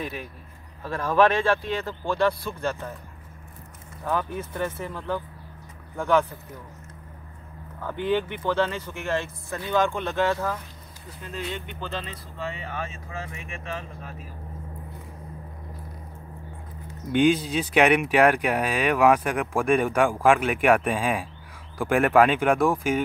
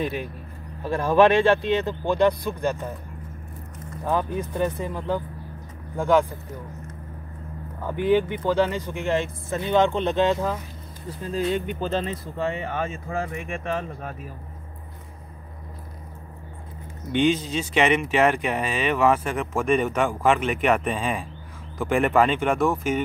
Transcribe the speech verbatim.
नहीं रहेगी। अगर हवा रह जाती है तो पौधा सूख जाता है। आप इस तरह से मतलब लगा सकते हो। अभी एक भी पौधा नहीं सूखेगा। शनिवार को लगाया था, उसमें एक भी पौधा नहीं सूखा है। आज ये थोड़ा रह गया था, लगा दिया। बीज जिस क्यारी में तैयार किया है वहाँ से अगर पौधे उखाड़ के लेके आते हैं तो पहले पानी पिला दो, फिर